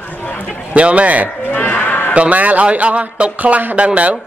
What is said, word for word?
nhiều mẹ còn mà ơi ó tục class đang đâu